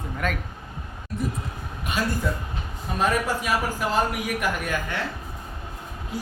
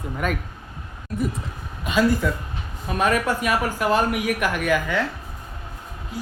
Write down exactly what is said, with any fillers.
Right? हाँ जी sir, हमारे पास यहाँ पर सवाल में ये कहा गया है कि